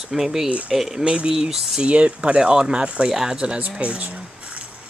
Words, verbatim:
maybe it, maybe you see it, but it automatically adds it as a page.